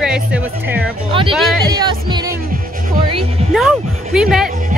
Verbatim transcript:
race. It was terrible. Oh, did but... you video us meeting Corey? No, we met